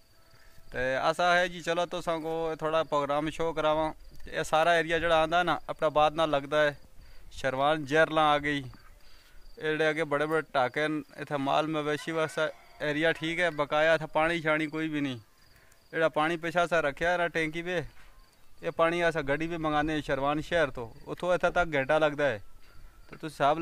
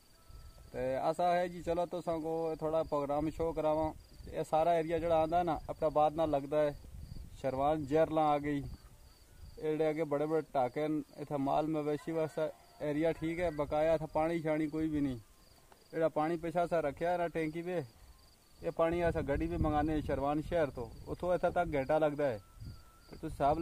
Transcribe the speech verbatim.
तो ऐसा है जी। चलो तुसां को थोड़ा प्रोग्राम शो करावां। ये सारा एरिया जड़ा आंदा ना अपना बाद ना लगता है शरवान जैरला आ गई, एड़े अगे बड़े बड़े टाके इतना माल मवेशी वास्ता एरिया ठीक है, बकाया था पानी शानी कोई भी नहीं। एड़ा पानी पेशा सा रखा ना टैंकी पे, ये पानी अस गड्डी भी मंगाने शरवान शहर तो उतो इतना तक घंटा लगता है। तो तुम साहब